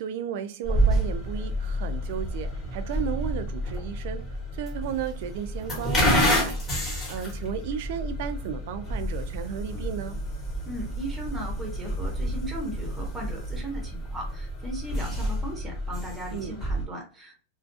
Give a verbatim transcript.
就因为新闻观点不一很纠结，还专门问了主治医生，最后呢决定先观望。嗯，请问医生一般怎么帮患者权衡利弊呢？嗯，医生呢会结合最新证据和患者自身的情况，分析疗效和风险，帮大家理性判断。